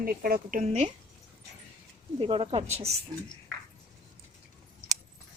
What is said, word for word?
ఇక్కడ ఒకటి ఉంది, ఇది కూడా కట్ చేస్తాను.